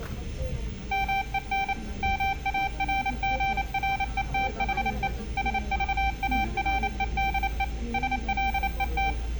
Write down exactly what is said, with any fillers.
(no speech)